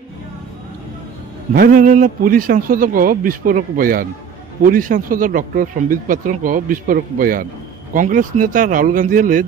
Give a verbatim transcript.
Viral है पुरी सांसद विस्फोरक बयान। पुरी सांसद डॉक्टर संबित पात्र विस्फोरक बयान। कांग्रेस नेता राहुल गांधी